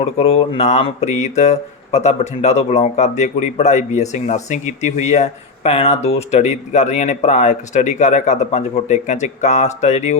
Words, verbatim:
Note ਕਰੋ। ਨਾਮ ਪ੍ਰੀਤ, ਪਤਾ ਬਠਿੰਡਾ ਤੋਂ ਬਿਲੋਂਗ ਕਰਦੀ ਹੈ ਕੁੜੀ, ਪੜ੍ਹਾਈ ਬੀ ਐਸ ਸੀ ਨਰਸਿੰਗ ਕੀਤੀ ਹੋਈ ਹੈ। ਭੈਣਾਂ ਦੋ ਸਟੱਡੀ ਕਰ ਰਹੀਆਂ ਨੇ, ਭਰਾ ਇੱਕ ਸਟੱਡੀ ਕਰ ਰਿਹਾ, ਕੱਦ ਪੰਜ ਫੁੱਟ ਇੱਕ ਇੰਚ। ਕਾਸਟ ਆ ਜਿਹੜੀ